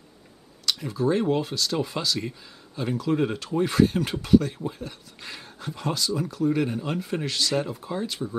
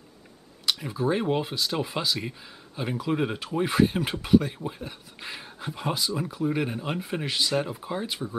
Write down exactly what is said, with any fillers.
If Grey Wolf is still fussy, I've included a toy for him to play with. I've also included an unfinished set of cards for Grey